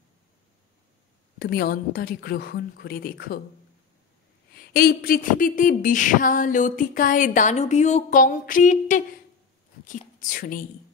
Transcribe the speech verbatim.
তুমি অন্তরে গ্রহণ করে দেখো, এই পৃথিবীতে বিশাল অতিকায় দানবীয় কংক্রিট কিচ্ছু নেই।